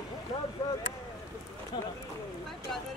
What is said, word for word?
sir sir